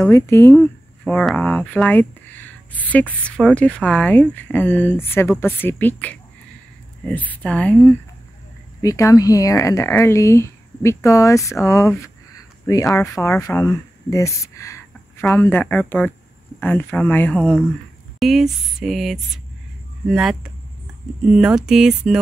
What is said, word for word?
Waiting for uh, flight six forty-five and Cebu Pacific. This time we come here and early because of we are far from this from the airport and from my home. This is not notice no